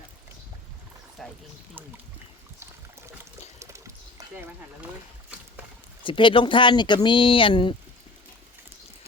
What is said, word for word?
ใส่เองปิ้งแจ้งมาหันเลยสิเพชรลงทานนี่ก็มีอัน